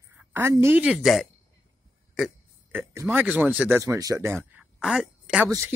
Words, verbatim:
I needed that. Mike is the one that said that's when it shut down. I, I was